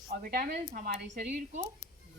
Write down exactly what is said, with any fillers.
और विटामिन हमारे शरीर को